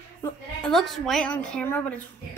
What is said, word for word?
It looks white on camera, but it's